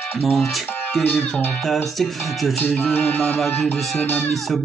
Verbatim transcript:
Monte, fantastique, je suis de ma ma vie, je suis un ami,